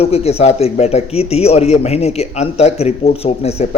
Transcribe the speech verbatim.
के साथ एक बैठक की थी और ये महीने के अंत तक रिपोर्ट सौंपने से